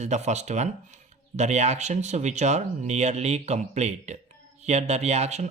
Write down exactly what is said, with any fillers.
is the first one. The reactions which are nearly complete. Here the reaction